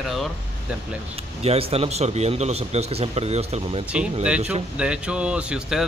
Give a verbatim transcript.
generador de empleos. ¿Ya están absorbiendo los empleos que se han perdido hasta el momento? Sí, en la de hecho, de hecho, si usted